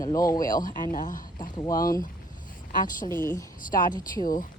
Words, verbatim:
Lowell, and uh, that one actually started to